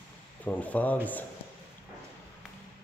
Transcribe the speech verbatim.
front fags.